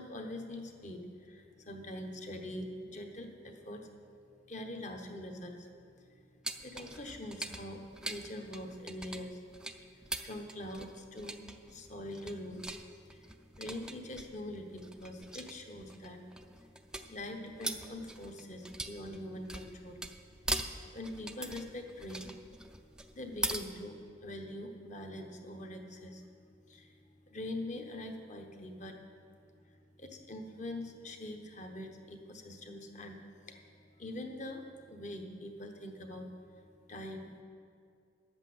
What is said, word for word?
always needs speed. Sometimes steady, gentle efforts carry lasting results. It also shows how nature works in layers, from clouds to soil to roots. Rain teaches humility because it shows that life depends on forces beyond human control. When people respect rain, they begin to value balance over excess. Rain may arrive quietly, but its influence shapes habits, ecosystems, and even the way people think about time.